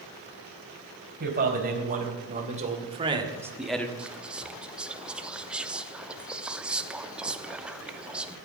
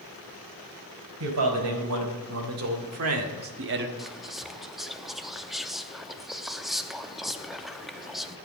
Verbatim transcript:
Here follow the name of one of Norman's old friends, the editor.